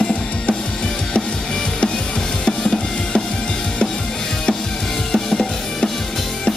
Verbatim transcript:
(no speech)